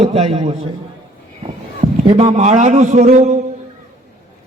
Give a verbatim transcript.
આવ્યો છે. એમાં માળાનું સ્વરૂપ